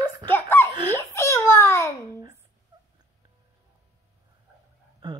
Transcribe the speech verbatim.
Just get the easy ones. Uh.